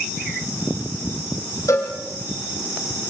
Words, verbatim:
(no speech)